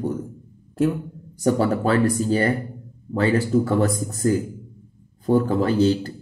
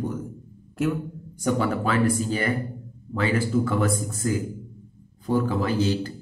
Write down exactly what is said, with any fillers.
Okay, so for the point is here minus two comma six, four comma eight.